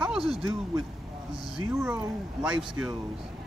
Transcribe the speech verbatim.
How is this dude with zero life skills